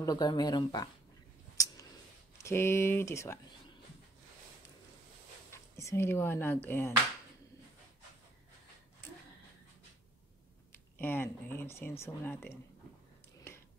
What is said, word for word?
lugar meron pa. Okay, this one. Is may liwanag. Ayan. Ayan. Ayan, sinso natin.